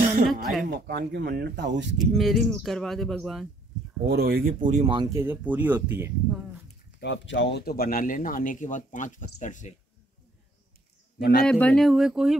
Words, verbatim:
मन्नत है, मकान की मन्नत हाउस की मेरी करवा दे भगवान। और होएगी पूरी, मांग के जब पूरी होती है हाँ। तो आप चाहो तो बना लेना, आने के बाद पांच पत्थर से मैं बने हुए को ही